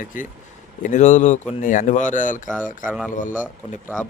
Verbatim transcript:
ఎన్ని రోజులు కొన్ని అనివార్య కారణాల వల్ల కొన్ని ప్రాబ్లమ్స్